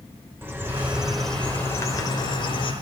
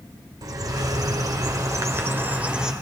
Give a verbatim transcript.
(no speech)